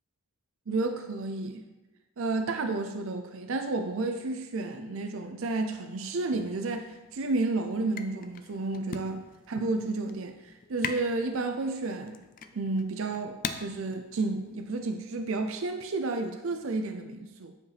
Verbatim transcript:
我觉得可以，呃，大多数都可以，但是我不会去选那种在城市里面，就在居民楼里面那种住，我觉得还不如住酒店。就是一般会选，嗯，比较就是景，也不是景区，就是比较偏僻的、有特色一点的民宿。